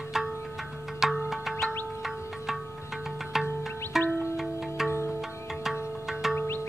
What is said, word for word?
(no speech)